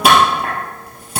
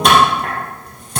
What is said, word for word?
(no speech)